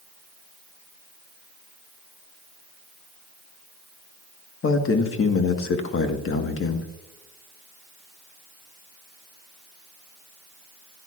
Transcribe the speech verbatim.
But in a few minutes it quieted down again.